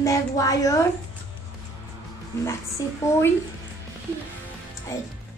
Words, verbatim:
Maguire, Maxi Boy,